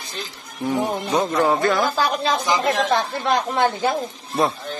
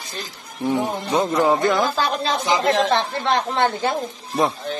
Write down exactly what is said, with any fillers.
Si? Hmm. Oo, oh, grabe ha? Natakot nga ako sa taxi, baka kumaligaw. Ba?